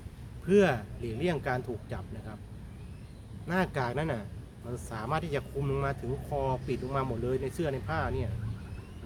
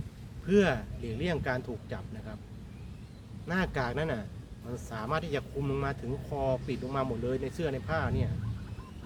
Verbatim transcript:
เพื่อหลีกเลี่ยงการถูกจับนะครับหน้ากากนั้นน่ะมันสามารถที่จะคลุมลงมาถึงคอปิดลงมาหมดเลยในเสื้อในผ้าเนี่ย